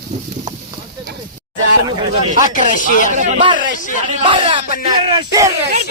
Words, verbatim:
अकराशे बाराशे बारा पन्नास तेराशे